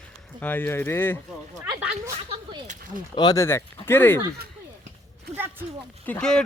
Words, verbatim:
high high রে ও দে দেখ কে রে ফুটাচ্ছি কে কে